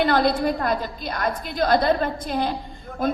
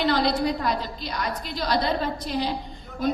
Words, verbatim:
knowledge में था, जबकि आज के जो अदर बच्चे हैं